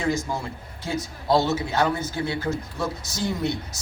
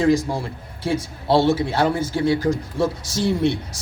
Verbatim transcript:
serious moment. Kids, oh, look at me. I don't mean just give me a curse. Look, see me.